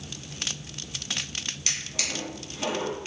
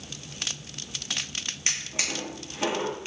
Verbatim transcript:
(no speech)